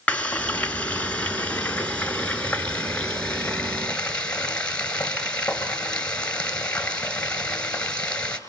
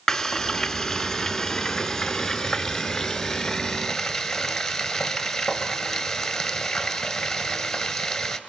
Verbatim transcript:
(no speech)